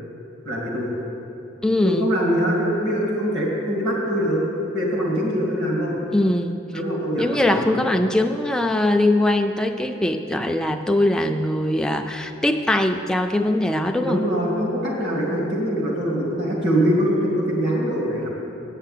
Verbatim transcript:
làm gì tôi? Tôi không Ừ. làm gì hết, bây giờ không thể không thể bắt tôi được. Bây giờ có bằng chứng gì đâu tôi làm đâu, Ừ. đúng không, công nhận Giống như không? là không có bằng chứng ờ, liên quan tới cái việc gọi là tôi là người ờ, tiếp tay cho cái vấn đề đó đúng không? Đúng rồi, không có cách nào để mà chứng minh được là tôi là người tiếp tay hết, trừ khi có thông tin, có tin nhắn đồ này nọ.